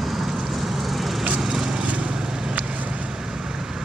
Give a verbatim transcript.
(no speech)